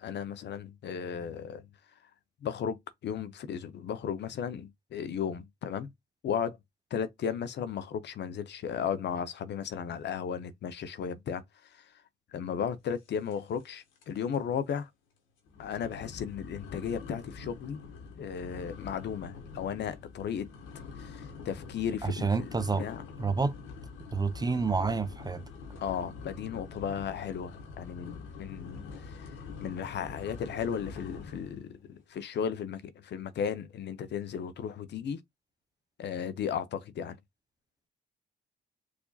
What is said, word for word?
أنا مثلا آه، بخرج يوم في الأسبوع، بخرج مثلا آه، يوم تمام، وأقعد تلات أيام مثلا ما أخرجش ما أنزلش، أقعد مع أصحابي مثلا على القهوة نتمشى شوية بتاع. لما بقعد تلات أيام ما بخرجش، اليوم الرابع انا بحس ان الانتاجيه بتاعتي في شغلي آه، معدومه، او انا طريقه تفكيري في عشان ال- في انت ز- البتاع. ربطت روتين معين في حياتك. اه، ما دي نقطه بقى حلوه، يعني من من من الحاجات الحلوه اللي في ال في ال في الشغل في المكان في المكان ان انت تنزل وتروح وتيجي. آه، دي اعتقد يعني.